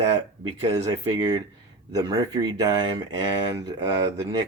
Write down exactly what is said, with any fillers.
that because I figured the Mercury dime and uh, the nickel